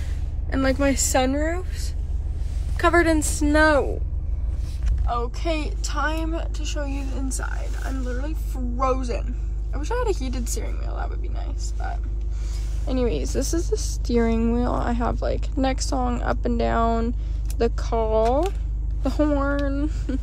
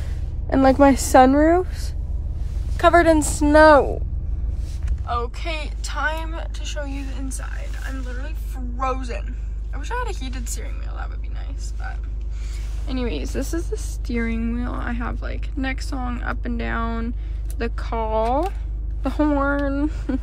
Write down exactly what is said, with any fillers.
And like my sunroof's covered in snow. Okay, time to show you inside. I'm literally frozen. I wish I had a heated steering wheel, that would be nice, but anyways, this is the steering wheel. I have like next song, up and down, the call, the horn.